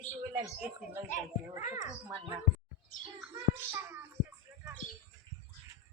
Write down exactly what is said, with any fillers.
કેસી લઈ જાય છે.